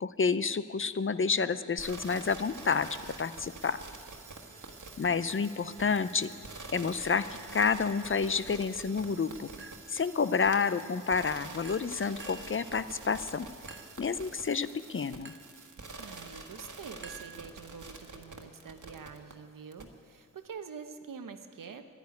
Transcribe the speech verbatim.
porque isso costuma deixar as pessoas mais à vontade para participar. Mas o importante é mostrar que cada um faz diferença no grupo, sem cobrar ou comparar, valorizando qualquer participação, mesmo que seja pequena. Eu gostei dessa ideia de envolver todo mundo antes da viagem, viu? Porque às vezes quem é mais quieto